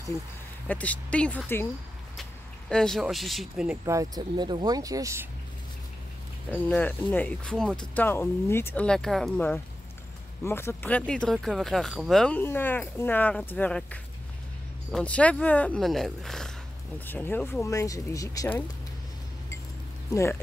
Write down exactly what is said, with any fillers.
Het is tien voor tien. En zoals je ziet ben ik buiten met de hondjes. En uh, nee, ik voel me totaal niet lekker. Maar mag de pret niet drukken. We gaan gewoon naar, naar het werk. Want ze hebben me nodig. Want er zijn heel veel mensen die ziek zijn. Nou ja,